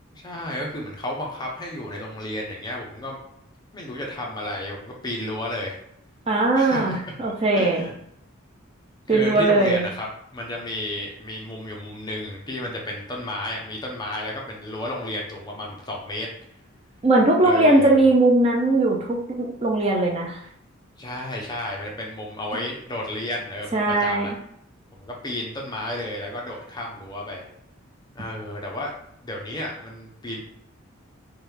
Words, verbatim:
ใช่ก็คือเหมือนเขาบังคับให้อยู่ในโรงเรียนอย่างเงี้ยผมก็ไม่รู้จะทำอะไรผมก็ปีนรั้วเลย อ่าโอเคคือคือที่โรงรั้วเลยเรียนนะครับมันจะมีมีมุมอยู่มุมหนึ่งที่มันจะเป็นต้นไม้อะมีต้นไม้แล้วก็เป็นรั้วโรงเรียนสูงประมาณสองเมตรเหมือนทุกเอโรงเรียนจะมีอมุมนั้นอยู่ทุกโรงเรียนเลยนะใช่ใช่มันเป็นมุมเอาไว้โดดเรียนเออใชผมประจำนะ่ผมก็ปีนต้นไม้เลยแล้วก็โดดข้ามรั้วไปเออแต่ว่าเดี๋ยวนี้อ่ะมันปีน